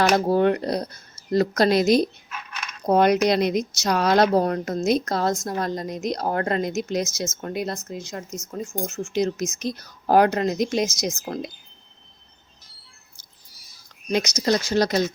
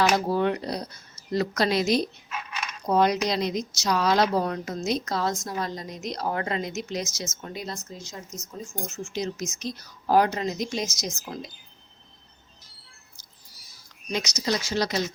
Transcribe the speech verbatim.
చాలా gold look అనేది quality అనేది చాలా బాగుంటుంది. కావాల్సిన వాళ్ళు అనేది ఆర్డర్ అనేది ప్లేస్ చేసుకోండి. ఇలా స్క్రీన్ షాట్ తీసుకొని ఫోర్ ఫిఫ్టీ రూపీస్కి ఆర్డర్ అనేది ప్లేస్ చేసుకోండి. నెక్స్ట్ కలెక్షన్లోకి వెళ్తే